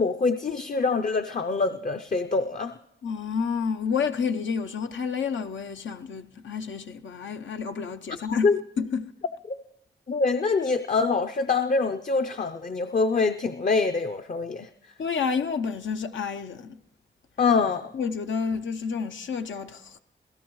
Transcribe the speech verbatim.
我会继续让这个场冷着，谁懂啊？哦，我也可以理解，有时候太累了，我也想就爱谁谁吧，爱爱聊不聊解散。对，那你呃老是当这种救场的，你会不会挺累的？有时候也，对呀，因为我本身是 I 人，嗯，我觉得就是这种社交特